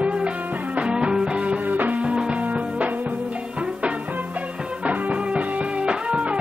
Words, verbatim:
(no speech)